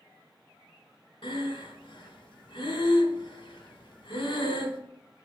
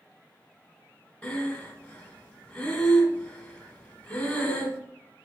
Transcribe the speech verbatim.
(no speech)